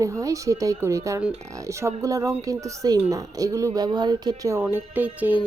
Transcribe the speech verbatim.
হয় সেটাই করি, কারণ সবগুলো রং কিন্তু সেম না, এগুলো ব্যবহারের ক্ষেত্রে অনেকটাই চেঞ্জ